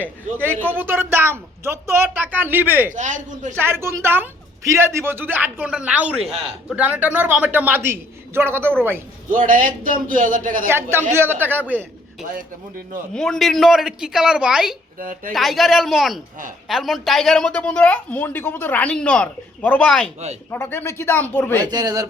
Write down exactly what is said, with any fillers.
এই কবুতরের দাম যত টাকা নিবে চার গুণ দাম ফিরে দিব যদি আট ঘন্টা না উড়ে। তো ডানেরটা নর বামেরটা মাদি, জোড়া কত বড় ভাই? জোড়া একদম দুই হাজার টাকা, একদম দুই হাজার টাকা হবে ভাই। একটা মুন্ডির নর, মুন্ডির নর এটা কি কালার ভাই? টাইগার অ্যালমন্ড, অ্যালমন্ড টাইগারের মধ্যে বন্ধুরা মুন্ডি কবুতর রানিং নর। বড় ভাই নটা কেমনে কি দাম পড়বে? চার হাজার